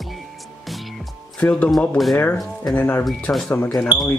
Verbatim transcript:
filled them up with air, and then I retouched them again. I only